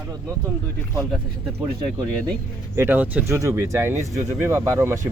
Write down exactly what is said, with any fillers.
আরো নতুন দুইটি ফল গাছের সাথে পরিচয় করিয়ে দিই। এটা হচ্ছে জুজুবি, চাইনিজ জুজুবি বা বারো মাসি